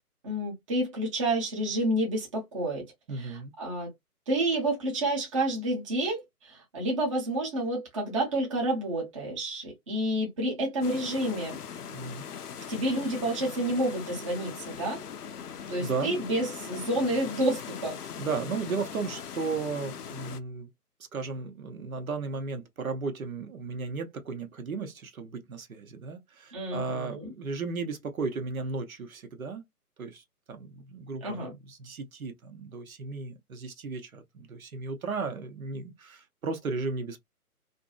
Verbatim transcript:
м, ты включаешь режим "не беспокоить". Мгм. А, ты его включаешь каждый день, либо, возможно, вот когда только работаешь. И при этом режиме к тебе люди, получается, не могут дозвониться, да? То есть Да. ты без зоны доступа. Да, ну, дело в том, что, м, скажем, н на данный момент по работе, м, у меня нет такой необходимости, чтобы быть на связи, да. А, Мгм. режим "не беспокоить" у меня ночью всегда. То есть там, грубо говоря, Ага. с десяти там до семи, с десяти вечера там до семи утра, э, не просто режим не бес